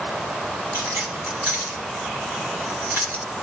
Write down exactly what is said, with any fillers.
(no speech)